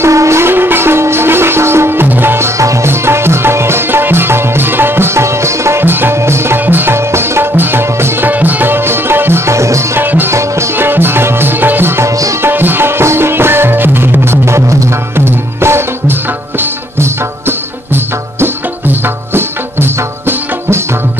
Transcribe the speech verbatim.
(no speech)